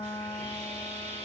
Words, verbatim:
(no speech)